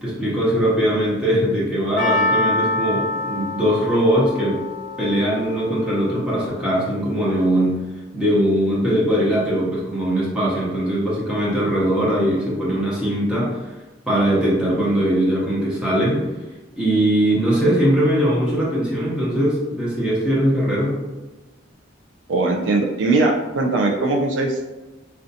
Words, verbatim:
Te explico así rápidamente de qué va. Básicamente es como dos robots que pelean uno contra el otro para sacarse como de un, de un pues, de cuadrilátero, pues como un espacio. Entonces básicamente alrededor ahí se pone una cinta para detectar cuando ellos ya como que salen. Y no sé, siempre me llamó mucho la atención, entonces decidí estudiar la carrera. Oh, entiendo. Y mira, cuéntame, ¿cómo conseguís?